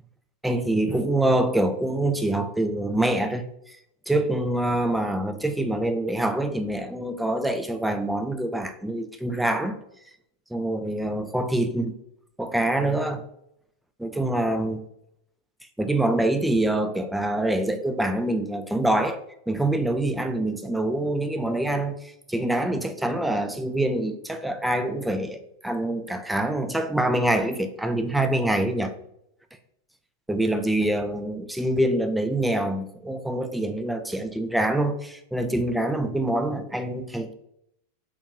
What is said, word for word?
Anh thì cũng ờ, kiểu cũng chỉ học từ mẹ thôi. Trước ờ, mà trước khi mà lên đại học ấy thì mẹ cũng có dạy cho vài món cơ bản như trứng rán, xong rồi ờ, kho thịt, kho cá nữa. Nói chung là mấy cái món đấy thì ờ, kiểu là để dạy cơ bản cho mình ờ, chống đói ấy. Mình không biết nấu gì ăn thì mình sẽ nấu những cái món đấy ăn. Trứng rán thì chắc chắn là sinh viên thì chắc là ai cũng phải ăn cả tháng, chắc ba mươi ngày cũng phải ăn đến hai mươi ngày đấy nhỉ. Bởi vì làm gì ờ, sinh viên đợt đấy nghèo cũng không có tiền nên là chỉ ăn trứng rán thôi. Nên là trứng rán là một cái món mà anh thành